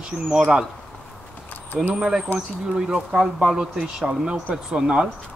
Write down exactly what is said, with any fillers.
și în moral. În numele Consiliului Local Balotești și al meu personal,